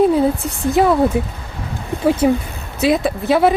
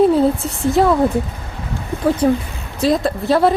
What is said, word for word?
на ці всі ягоди. І потім, це я, я варила.